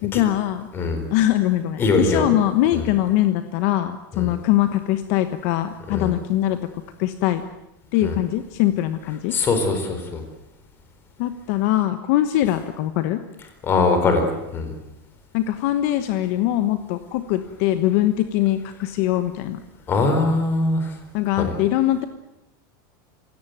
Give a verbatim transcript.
じゃあ、うん、ごめんごめん。いいよいいよ。化粧のメイクの面だったら、うん、そのクマ隠したいとか、肌の気になるとこ隠したいっていう感じ、うん、シンプルな感じ。そうそうそうそう。だったらコンシーラーとかわかる？ああ、わかる。うん。なんかファンデーションよりももっと濃くって部分的に隠すよみたいな。ああ。なんかあって、はい、いろんな